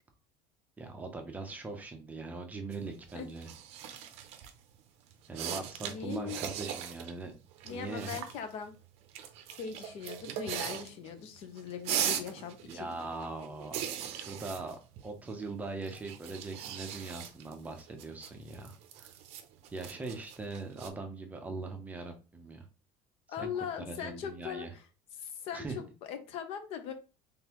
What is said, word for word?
Ya o da biraz şov şimdi yani o cimrilik bence. Yani varsa kullan kardeşim yani. Ne, niye ama belki adam şey düşünüyordur, dünyayı düşünüyordur, sürdürülebilir bir yaşam için. Ya şurada otuz yıl daha yaşayıp öleceksin, ne dünyasından bahsediyorsun ya. Yaşa işte adam gibi, Allah'ım yarabbim ya. Sen Allah sen çok para, sen çok e, tamam da böyle